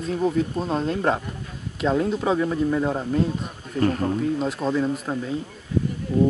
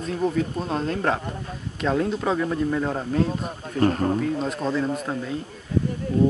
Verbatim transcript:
desenvolvido por nós da Embrapa, que além do programa de melhoramento de feijão uhum. caipira, nós coordenamos também o